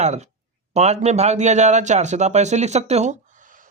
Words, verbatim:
चार, पाँच में भाग दिया जा रहा है चार से, तो आप ऐसे लिख सकते हो